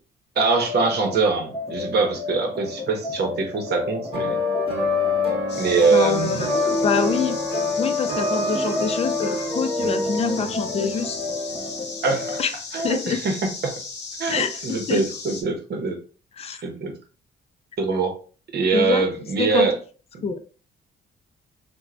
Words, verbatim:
Alors, je suis pas un chanteur, hein. Je sais pas, parce que après, je sais pas si chanter faux ça compte, mais. Mais. Euh... Euh, bah oui, oui, parce qu'à force de chanter juste, faux, tu vas finir par chanter juste. peut-être, peut-être, peut-être. Peut-être. Vraiment. Et euh, mais. Euh...